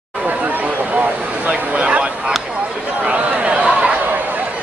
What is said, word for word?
It's like when I watch hockey.